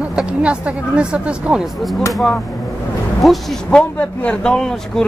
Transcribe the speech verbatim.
W takich miastach jak Nysa to jest koniec, to jest kurwa puścić bombę, pierdolność kurwa.